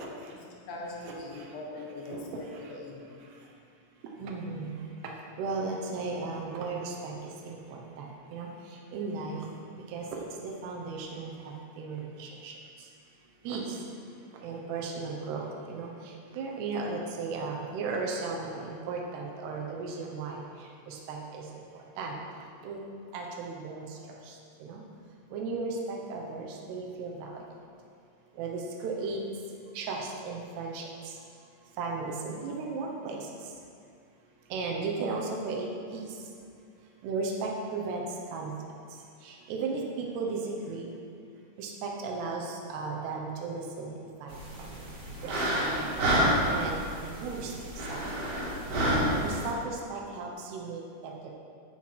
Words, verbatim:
Well, let's say um, why respect is important, you know, in life because it's the foundation of healthy relationships, peace, and personal growth. You know, here, you know, let's say uh, here are some important or the reason why respect is important. It actually builds trust. You know, when you respect others, they feel valued. You know, this creates trust in friendships, families, and even workplaces. And you can also create peace. The respect prevents conflicts. Even if people disagree, respect allows uh, them to listen and find common and boost self. Self respect helps you make better